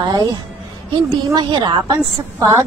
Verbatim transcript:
ay hindi mahirapan sa pag